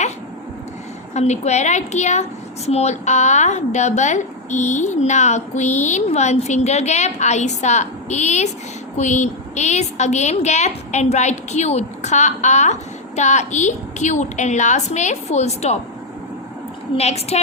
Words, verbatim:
हमने क्वेर राइट किया, small are double E ना, queen one finger gap, Ayesha is, queen is again gap and right cute, खा आ ता ई cute and last में full stop. Next है